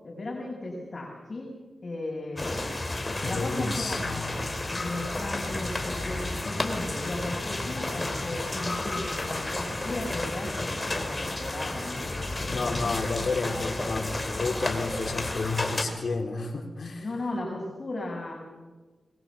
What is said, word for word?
E veramente stacchi e la cosa strana nel caso di questo esperimento che ho fatto qui è che sia che gli altri No, no, davvero importante, soprattutto a me che soffro di schiena. No, no, la postura